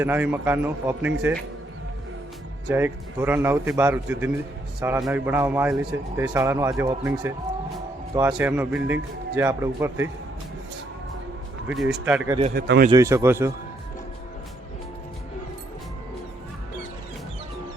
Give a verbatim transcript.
નવી મકાનનું ઓપનિંગ છે, જ્યાં એક ધોરણ નવથી બાર સુધીની શાળા નવી બનાવવામાં આવેલી છે. તે શાળાનું આજે ઓપનિંગ છે. તો આ છે એમનું બિલ્ડિંગ, જે આપણે ઉપરથી વિડીયો સ્ટાર્ટ કર્યો છે, તમે જોઈ શકો છો.